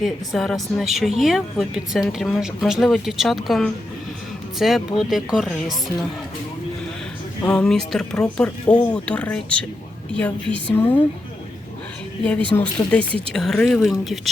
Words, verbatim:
Зараз на що є в епіцентрі, можливо, дівчаткам це буде корисно. Містер Пропер. О, до речі, я візьму, я візьму сто десять гривень, дівчата.